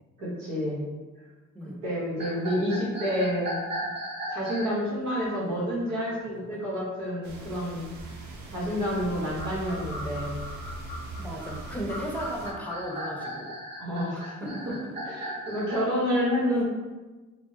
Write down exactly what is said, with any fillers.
그치. 음. 그때 이제 우리 이십 대 자신감 충만해서 뭐든지 할 수 있을 것 같은 그런 자신감으로 만땅이었는데, 맞아. 근데 회사 가서 바로 무너지고. 어, 그래서 결혼을 했는데